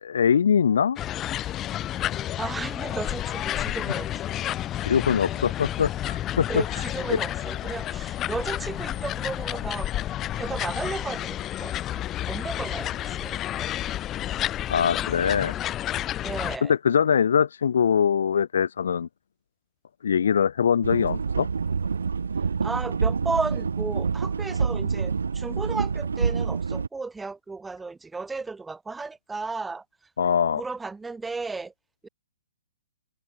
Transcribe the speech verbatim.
애인이 있나? 아 여자친구 지금은 없죠. 지금은 없어. 네 지금은 없었고요. 여자친구 있다고 그러고 막 대답 안 하려고 하는 없는 걸로 알고 있어요. 아 그래? 네. 근데 그 전에 여자친구에 대해서는 얘기를 해본 적이 없어? 아 몇 번 뭐 학교에서 이제 중고등학교 때는 없었고 대학교 가서 이제 여자애들도 많고 하니까 어, 물어봤는데